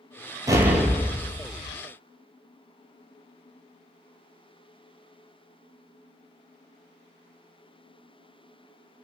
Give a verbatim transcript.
(no speech)